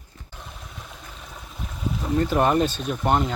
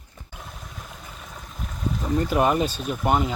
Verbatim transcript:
તો મિત્રો હાલે છે જો પાણી